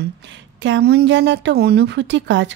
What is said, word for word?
কেমন যেন একটা অনুভূতি কাজ